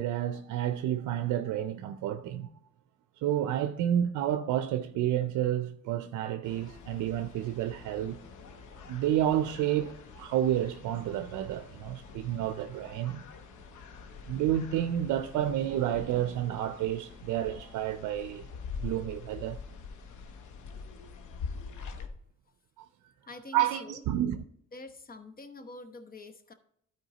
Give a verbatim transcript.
whereas I actually find that rainy comforting. So I think our past experiences, personalities, and even physical health, they all shape how we respond to that weather. You know, speaking of that rain, do you think that's why many writers and artists they are inspired by gloomy weather? I think so. There's something about the gray sky